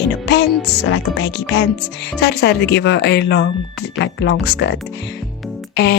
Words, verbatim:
you know, pants, like a baggy pants. So I decided to give her a long, like long skirt. And